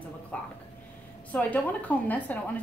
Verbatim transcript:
of a clock. So I don't want to comb this. I don't want to